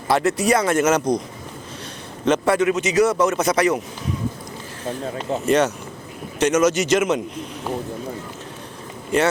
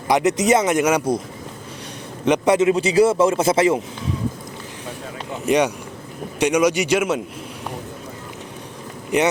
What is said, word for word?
Ada tiang aja dengan lampu. Lepas dua ribu tiga baru dia pasang payung. Ya, teknologi Jerman.